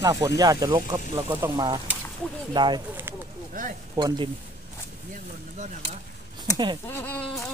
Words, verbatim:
หน้าฝนหญ้าจะรกครับเราก็ต้องมาได้พรวนดิน